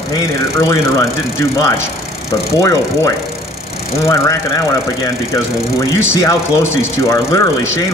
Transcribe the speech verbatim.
Maine hit it early in the run, didn't do much, but boy, oh boy, we went racking that one up again, because when you see how close these two are, literally Shane